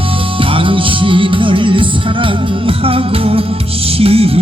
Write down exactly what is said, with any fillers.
당신을 사랑하고 싶